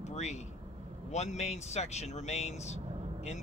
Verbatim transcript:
debris. One main section remains